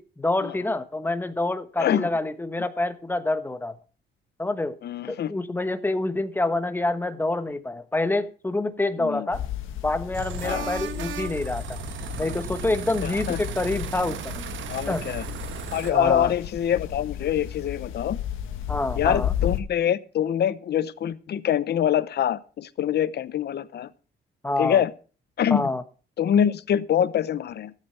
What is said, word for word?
दौड़ थी ना, तो मैंने दौड़ काफी लगा ली थी, मेरा पैर पूरा दर्द हो रहा था, समझ रहे हो। तो उस वजह से उस दिन क्या हुआ ना कि यार मैं दौड़ नहीं पाया। पहले शुरू में तेज दौड़ा था, बाद में यार मेरा पैर उठ ही नहीं रहा था, नहीं तो सोचो एकदम जीत के करीब था उस समय। और और और एक चीज ये बताओ मुझे, एक चीज ये बताओ हाँ, यार हाँ, तुमने तुमने जो स्कूल की कैंटीन वाला था, स्कूल में जो एक कैंटीन वाला था, ठीक है, हाँ, तुमने उसके बहुत पैसे मारे हैं,